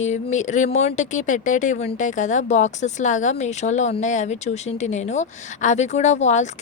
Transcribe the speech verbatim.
మీ రిమోట్‌కి పెట్టేటివి ఉంటాయి కదా! బాక్సెస్ లాగా మీషోలో ఉన్నాయి. అవి చూసింటి నేను. అవి కూడా వాల్స్‌కి